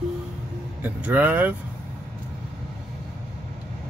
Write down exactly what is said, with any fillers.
in the drive.